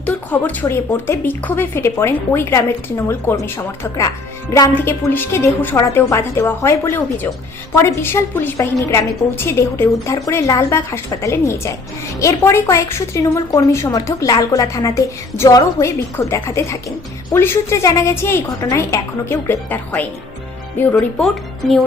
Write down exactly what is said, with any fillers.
মৃত্যুর খবর ছড়িয়ে পড়তে বিক্ষোভে ফেটে পড়েন ওই গ্রামের তৃণমূল কর্মী সমর্থকরা। গ্রাম থেকে পুলিশকে দেহ সরাতেও বাধা দেওয়া হয় বলে অভিযোগ। পরে বিশাল পুলিশ বাহিনী গ্রামে পৌঁছে দেহটি উদ্ধার করে লালবাগ হাসপাতালে নিয়ে যায়। এরপরে কয়েকশো তৃণমূল কর্মী সমর্থক লালগোলা থানাতে জড়ো হয়ে বিক্ষোভ দেখাতে থাকেন। পুলিশ সূত্রে জানা গেছে, এই ঘটনায় এখনো কেউ গ্রেপ্তার হয়নি। Bureau report, news.